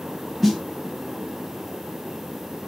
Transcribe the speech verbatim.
(no speech)